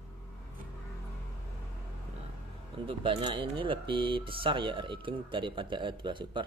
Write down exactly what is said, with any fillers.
Nah, untuk bannya ini lebih besar ya R X daripada A dua Super.